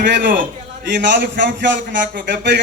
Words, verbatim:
వేలు ఈ నాలుగు సంవత్సరాలకు నాకు డెబ్బై